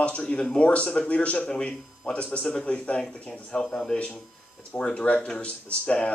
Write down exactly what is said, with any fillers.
foster even more civic leadership, and we want to specifically thank the Kansas Health Foundation, its board of directors, the staff,